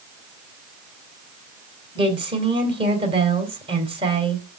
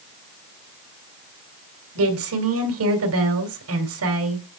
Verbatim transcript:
Did Simeon hear the bells and say,